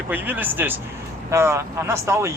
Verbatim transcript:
появились здесь, она стала